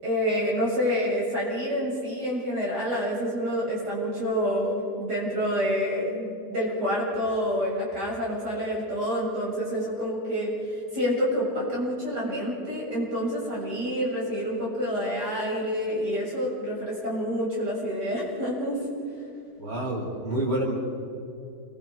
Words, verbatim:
Eh, no sé, salir en sí, en general, a veces uno está mucho dentro de, del cuarto o en la casa, no sale del todo, entonces eso como que siento que opaca mucho la mente, entonces salir, recibir un poco de aire y eso refresca mucho las ideas. Wow, muy bueno.